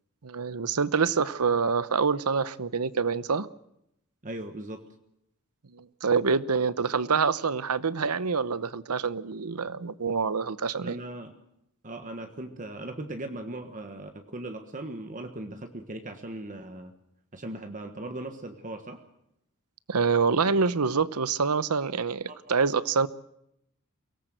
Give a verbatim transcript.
ماشي. بس انت لسه في في اول سنة في ميكانيكا باين صح؟ ايوه بالظبط. طيب ايه الدنيا، انت دخلتها اصلا حاببها يعني ولا دخلتها عشان المجموع ولا دخلتها عشان ايه؟ انا اه انا كنت انا كنت جايب مجموع آه، كل الاقسام، وانا كنت دخلت ميكانيكا عشان آه، عشان بحبها. انت برضه نفس الحوار صح؟ أه والله مش بالظبط، بس انا مثلا يعني كنت عايز اقسام